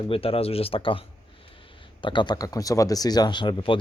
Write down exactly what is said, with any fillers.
Jakby teraz już jest taka, taka, taka końcowa decyzja, żeby podjąć